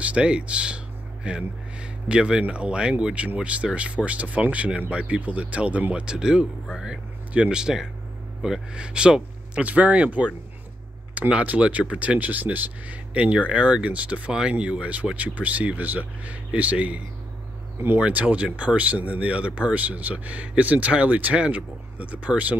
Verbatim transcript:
States and given a language in which they're forced to function in by people that tell them what to do, right? Do you understand? Okay. So it's very important not to let your pretentiousness and your arrogance define you as what you perceive as a is a more intelligent person than the other person. So it's entirely tangible that the person